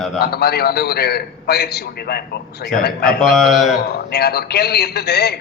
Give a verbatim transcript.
அந்த மாதிரி வந்து ஒரு பயிற்சி உண்டு தான் இப்போ. அப்ப நீங்க அது ஒரு கேள்வி இருந்தது.